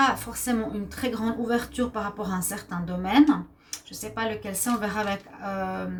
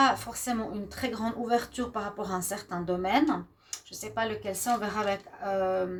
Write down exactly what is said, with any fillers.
Pas forcément une très grande ouverture par rapport à un certain domaine. Je ne sais pas lequel c'est, on verra avec, euh,